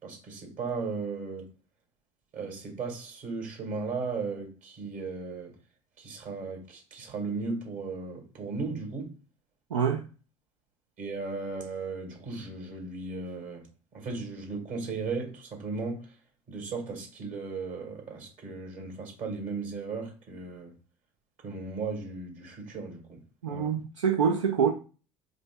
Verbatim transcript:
parce que c'est pas, euh, euh, c'est pas ce chemin-là euh, qui, euh, qui sera, qui, qui sera le mieux pour, euh, pour nous, du coup. Ouais. Et euh, du coup, je, je lui, euh, en fait, je, je le conseillerais tout simplement de sorte à ce qu'il, euh, à ce que je ne fasse pas les mêmes erreurs que, que mon moi du, du futur, du coup. Voilà. Mhm. C'est cool, c'est cool.